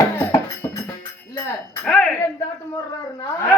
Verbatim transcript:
இல்ல ஏன் தாட்டு மோறாருன்னா